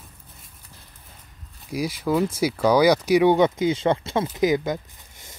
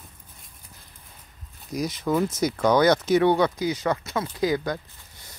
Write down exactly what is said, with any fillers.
Kis huncika, olyat kirúgott, ki is raktam képet.